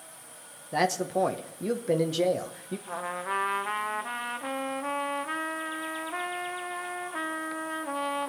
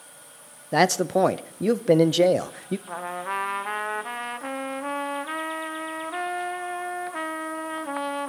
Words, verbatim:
That's the point. You've been in jail. You...